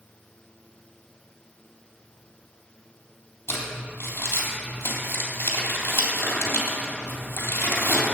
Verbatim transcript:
(no speech)